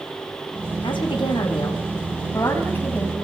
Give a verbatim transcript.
As we begin our meal, Veronica